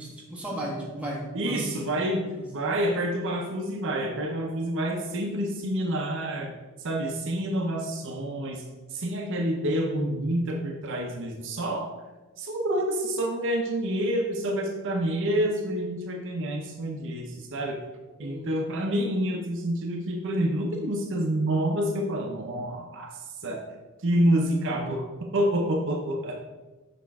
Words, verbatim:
Tipo, só vai, tipo, vai. Isso, vai, vai, aperta o parafuso e vai. Aperta o parafuso e vai sempre similar, sabe? Sem inovações, sem aquela ideia bonita por trás mesmo. Só, só lance, só não ganhar dinheiro, o pessoal vai escutar mesmo e a gente vai ganhar em cima disso, sabe? Então, pra mim, eu tenho sentido que, por exemplo, não tem músicas novas que eu falo, nossa, que música boa.